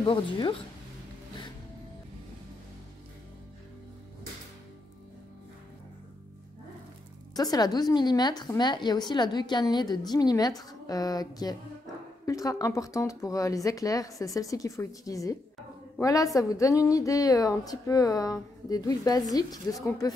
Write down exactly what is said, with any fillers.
bordure. Ça c'est la douze millimètres, mais il y a aussi la douille cannelée de dix millimètres euh, qui est ultra importante pour euh, les éclairs. C'est celle-ci qu'il faut utiliser. Voilà, ça vous donne une idée euh, un petit peu euh, des douilles basiques, de ce qu'on peut